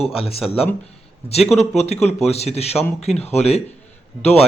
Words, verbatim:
আলাইহি সাল্লাম যে কোনো প্রতিকূল পরিস্থিতির সম্মুখীন হলে দোয়া